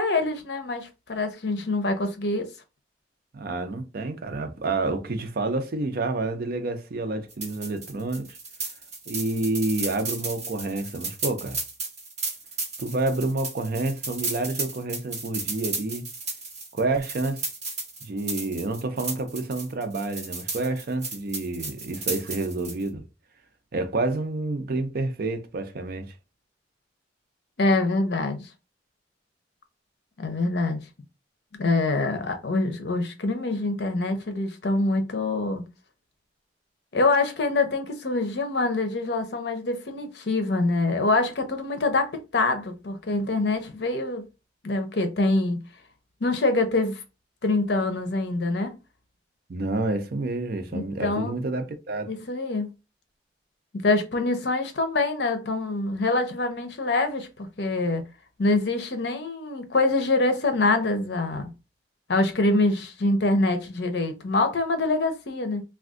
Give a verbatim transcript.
eles, né? Mas parece que a gente não vai conseguir isso. Ah, não tem, cara. Ah, o que te fala é o seguinte, ah, vai na delegacia lá de crimes eletrônicos e abre uma ocorrência. Mas, pô, cara, tu vai abrir uma ocorrência, são milhares de ocorrências por dia ali. Qual é a chance de... Eu não tô falando que a polícia não trabalha, né? Mas qual é a chance de isso aí ser resolvido? É quase um crime perfeito, praticamente. É verdade, é verdade. É, os, os crimes de internet, eles estão muito. Eu acho que ainda tem que surgir uma legislação mais definitiva, né? Eu acho que é tudo muito adaptado, porque a internet veio, né, o quê? Tem. Não chega a ter trinta anos ainda, né? Não, é isso mesmo. Eles são- É tudo Então, muito adaptado. isso aí. Das punições também, né? Estão relativamente leves, porque não existe nem coisas direcionadas a, aos crimes de internet direito. Mal tem uma delegacia, né?